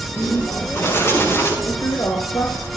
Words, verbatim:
Itu apa?